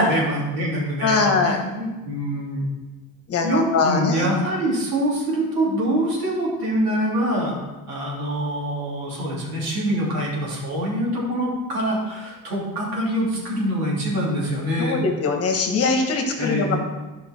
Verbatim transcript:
出ま出ますね。はい。うーん。いや、なんよく、かね。やはりそうすると、どうしてもっていうんであれば、あの、そうですよね、趣味の会とかそういうところから取っかかりを作るのが一番ですよそうでね。すよね、知り合いひとり作るのがええ。